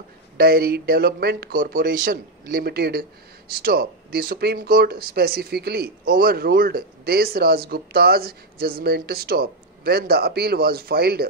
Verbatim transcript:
Dairy Development Corporation Limited. Stop. The Supreme Court specifically overruled Des Raj Gupta's judgment. Stop. When the appeal was filed